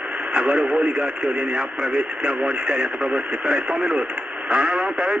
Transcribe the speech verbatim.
Agora eu vou ligar aqui, Oline, pra ver se tem alguma diferença pra você. Peraí, só um minuto. Ah, não, peraí.